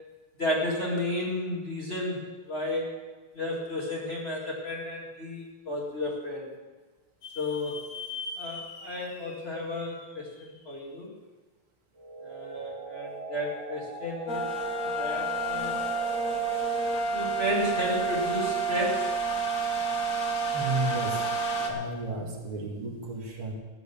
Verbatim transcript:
that is the main reason why you have chosen him as a friend and he calls you a friend. So, uh, I also have a question for you, uh, and that question is that uh, do friends help reduce stress? Mm, yes, I think that's a very good question.